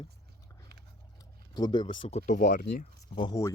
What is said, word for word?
Плоди високотоварні, вагою